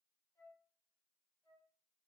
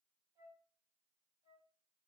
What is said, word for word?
(no speech)